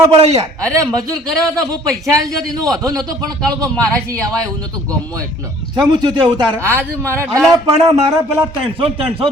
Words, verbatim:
અરે મજૂર કર્યો તો હું પૈસા આલજો એનો વધો નતો પણ કાળો મારા થી આવા એવું નતું ગમો એટલો સમું છું તે ઉતાર આજ મારા પણ મારા પેલા ત્રણસો ત્રણસો